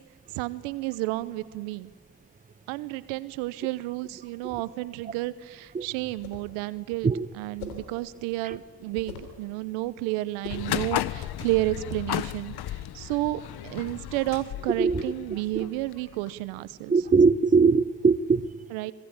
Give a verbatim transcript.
something is wrong with me. Unwritten social rules, you know, often trigger shame more than guilt, and because they are vague, you know, no clear line, no clear explanation. So instead of correcting behavior, we question ourselves, right?